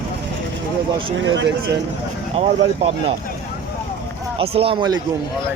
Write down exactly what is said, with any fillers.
দর্শক দেখছেন আমার বাড়ি পাবনা। আসসালামু আলাইকুম।